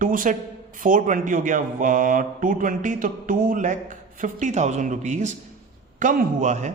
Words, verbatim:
to से four twenty हो गया टू ट्वेंटी, तो to lakh fifty thousand rupees कम हुआ है